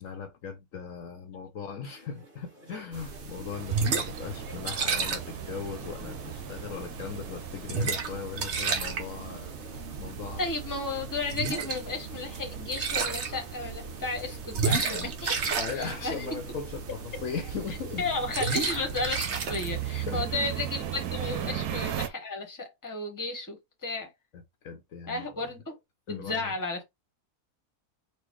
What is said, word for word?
لا لا بجد موضوع موضوع إن الفلوس ما تبقاش ملاحقة ولا تتجوز ولا تشتغل ولا الكلام ده، تبقى بتجري هنا شوية وهنا شوية. موضوع موضوع طيب موضوع الراجل ما يبقاش ملاحق الجيش ولا شقة ولا بتاع، اسكت بقى عشان ما ندخلش التفاصيل. لا ما خليش مسألة شخصية. موضوع الراجل برضه ما يبقاش ملاحق على شقة وجيش وبتاع، بجد يعني اه برضه الموضوع بتزعل على